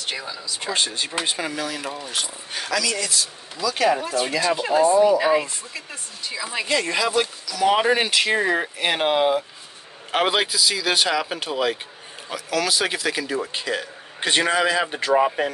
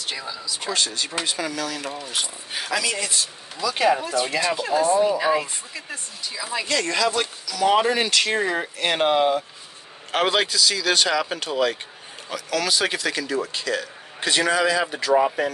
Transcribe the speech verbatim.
Jay Leno's truck. Of course it is. You probably spent a million dollars on it. I mean, it's... Look at it, well, though. You have all nice. of... Look at this interior. I'm like... Yeah, you have, like, modern interior, and, uh... I would like to see this happen to, like... Almost like if they can do a kit. Because you know how they have the drop-in